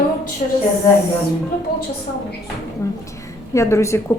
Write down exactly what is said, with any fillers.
Ну, через ну, полчаса, может. Я, друзі, купила.